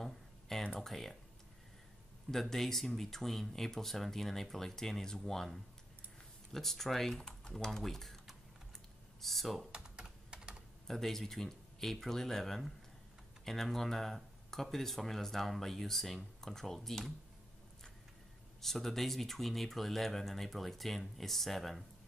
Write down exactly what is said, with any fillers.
and okay, yeah. The days in between April seventeenth and April eighteenth is one. Let's try one week. So the days between April eleventh, and I'm gonna copy these formulas down by using Control D. So the days between April eleventh and April eighteenth is seven.